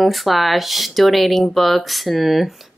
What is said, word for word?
slash donating books and